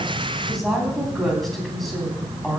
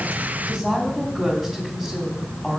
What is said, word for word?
Desirable goods to consume are